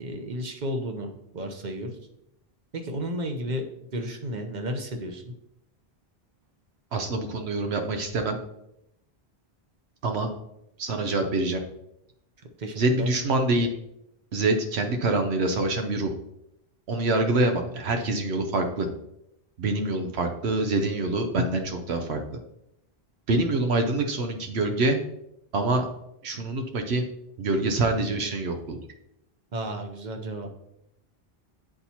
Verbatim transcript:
e, ilişki olduğunu varsayıyoruz. Peki onunla ilgili görüşün ne? Neler hissediyorsun? Aslında bu konuda yorum yapmak istemem ama sana cevap vereceğim. Çok Zed bir teşekkürler. düşman değil. Zed kendi karanlığıyla savaşan bir ruh. Onu yargılayamam. Herkesin yolu farklı. Benim yolum farklı, Zed'in yolu benden çok daha farklı. Benim yolum aydınlık, onunki gölge, ama şunu unutma ki gölge sadece ışığın yokluğudur. Aa, güzel cevap.